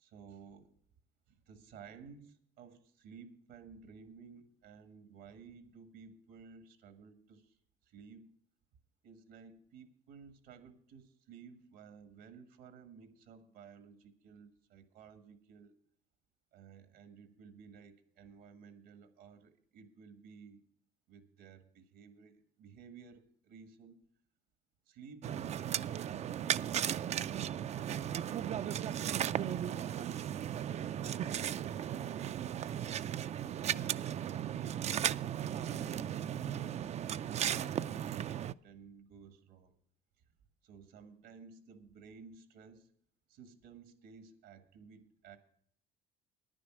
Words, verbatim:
So, the science of sleep and dreaming, and why do people struggle to s- sleep, is like people struggle to sleep uh, well for a mix of biological, psychological, uh, and it will be like environmental, or it will be with their behavior behavior reason. Sleep is Les couvreurs de plastique sur and goes wrong. So sometimes the brain stress system stays active,